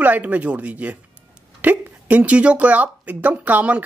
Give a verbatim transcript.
Light में जोड़ दीजिए। ठीक, इन चीज़ों को आप एकदम कॉमन